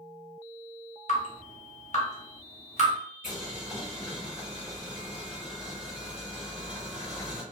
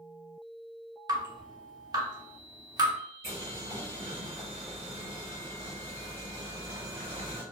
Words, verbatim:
(no speech)